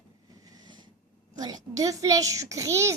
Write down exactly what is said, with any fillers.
Voilà, deux flèches grises